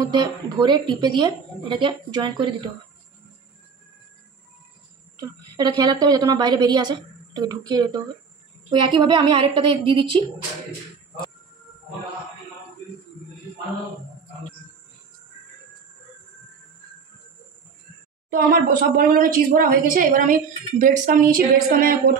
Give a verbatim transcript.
মধ্যে ভরে টিপে দিয়ে এটাকে জয়েন্ট করে দিতে হবে। এটা খেয়াল রাখতে হবে যাতে না বাইরে বেরিয়ে আসে, এটাকে ঢুকিয়ে দিতে হবে। ওই একইভাবে আমি আরেকটাতে দিয়ে দিচ্ছি। তো আমার সব বলগুলো চিজ ভরা হয়ে গেছে। এবার আমি ব্রেড স্কাম নিয়েছি, ব্রেড স্কামে কোট